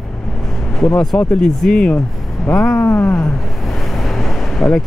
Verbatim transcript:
Quando o asfalto é lisinho. Ah! Olha aqui.